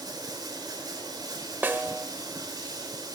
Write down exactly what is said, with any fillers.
(no speech)